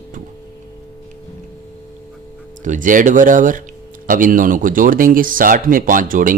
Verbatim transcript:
To. तो z बराबर, अब इन दोनों को जोड़ देंगे, साठ में पाँच जोड़ेंगे